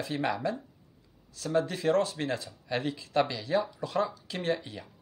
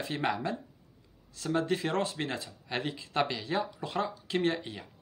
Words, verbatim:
في معمل تسمى الديفيرونس بيناتهم، هذيك طبيعية الأخرى كيميائية.